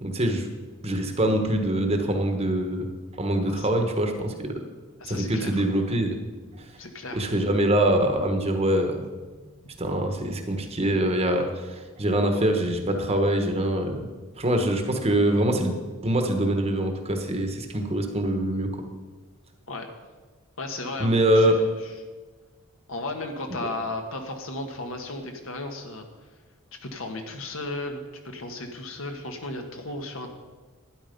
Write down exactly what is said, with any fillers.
Donc, tu sais, je, je risque pas non plus de- d'être en manque de, en manque de travail, tu vois. Je pense que Ah ça ça fait c'est que de se clair, développer. c'est Et je clair. serai jamais là à, à me dire, ouais, putain, c'est c'est compliqué, euh, y a, j'ai rien à faire, j'ai j'ai pas de travail, j'ai rien. euh. Franchement, je, je pense que vraiment, c'est le- pour moi, c'est le domaine rêvé. En tout cas, c'est c'est ce qui me correspond le, le mieux, quoi. Ouais, ouais, c'est vrai, hein. Mais C'est... euh, En vrai, même quand t'as pas forcément de formation ou d'expérience, euh, tu peux te former tout seul, tu peux te lancer tout seul. Franchement, il y a trop sur